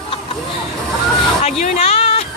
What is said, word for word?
Agyo na!